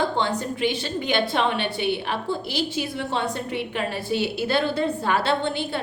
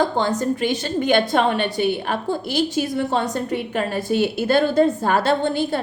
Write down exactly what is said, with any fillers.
concentration भी अच्छा होना चाहिए, आपको एक चीज़ में कंसंट्रेट करना चाहिए, इधर उधर ज़्यादा वो नहीं करना